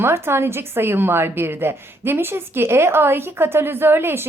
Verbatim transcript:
var. Tanecik sayım var bir de. Demişiz ki E A iki katalizörle eşit